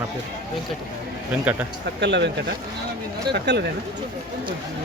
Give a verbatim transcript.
వెంకట వెంకట పక్కల వెంకట పక్కలనేనా